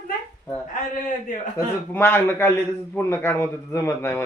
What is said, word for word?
अरे देवा. तसं मागणं काढले तसं पूर्ण काढ म्हणतो जमत नाही.